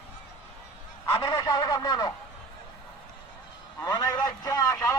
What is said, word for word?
आमिर भाई शाबाश, अपने लो मोना